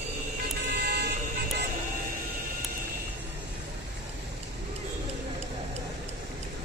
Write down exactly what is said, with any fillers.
(no speech)